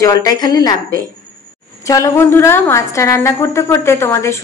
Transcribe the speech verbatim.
জলটাই খালি লাগবে। চলো বন্ধুরা, মাছটা রান্না করতে করতে তোমাদের